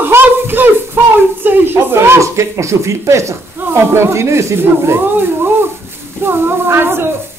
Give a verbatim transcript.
Handgriff gefallen, siehst du so? Aber es geht mir schon viel besser. En continue, s'il vous plaît. Ja, ja. Also...